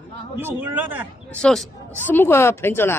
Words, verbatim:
有味了的。说什么个品种呢？